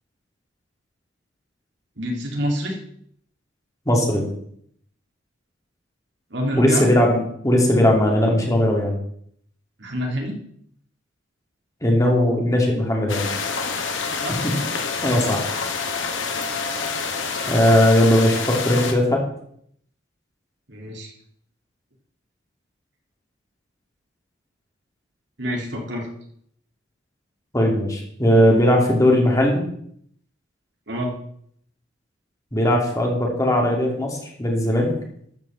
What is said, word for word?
جنسيته مصري. مصري. رامي ولسه ربيعة. بيلعب ولسه بيلعب معانا. لا مش رامي ربيعة. محمد هاني. إنه الناشئ محمد هاني. أنا صح. آه يلا مش فكر كده في حد. ماشي. ماشي فكرت. طيب ماشي. آه بيلعب في الدوري المحلي. اه. بيلعب في أكبر قلعة رياضية في مصر، نادي الزمالك.